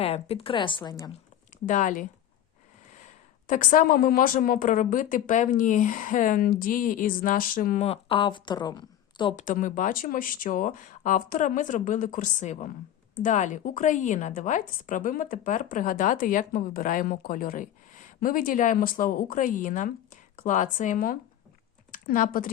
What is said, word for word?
підкреслення. Далі. Так само ми можемо проробити певні дії із нашим автором. Тобто ми бачимо, що автора ми зробили курсивом. Далі, Україна. Давайте спробуємо тепер пригадати, як ми вибираємо кольори. Ми виділяємо слово Україна, клацаємо на потрібні